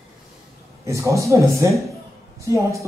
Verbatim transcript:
Is gossip a sin? See how